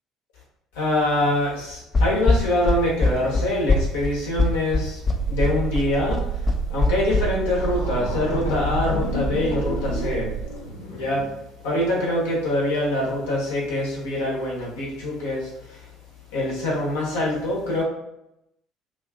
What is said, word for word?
Ah, s- hay una ciudad donde quedarse, la expedición es de un día, aunque hay diferentes rutas, hay ruta A, ruta B y ruta C. Ya, ahorita creo que todavía la ruta C, que es subir al Huayna Picchu, que es el cerro más alto, creo